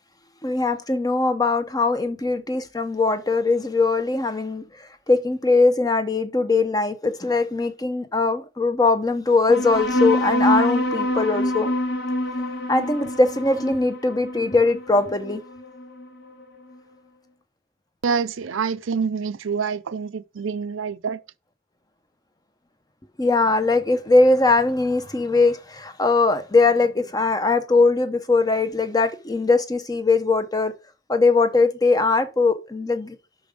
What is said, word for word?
We have to know about how impurities from water is really having taking place in our day-to-day life. It's like making a problem to us also and our own people also. I think it's definitely need to be treated it properly. Yes, I think me too. I think it's been like that. Yeah, like if there is having any sewage, uh, they are like if I, I have told you before, right? Like that industry sewage water or the water, if they are pro- like